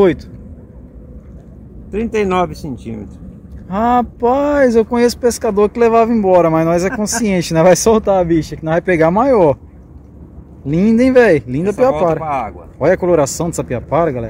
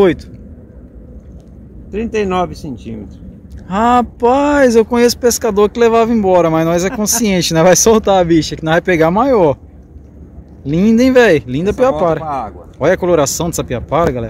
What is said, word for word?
oito. trinta e nove centímetros. Rapaz, eu conheço pescador que levava embora, mas nós é consciente, né? Vai soltar a bicha, que nós vai pegar maior. Linda, hein, velho? Linda piapara. Olha a coloração dessa piapara, galera.